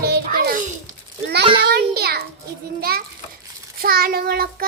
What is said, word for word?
നല്ല വണ്ടിയാ. ഇതിന്റെ സാധനങ്ങളൊക്കെ